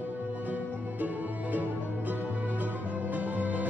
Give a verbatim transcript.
(no speech)